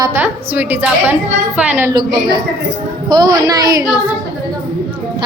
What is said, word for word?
आता स्वीटीचा आपण final look बघूया. हो हो नाही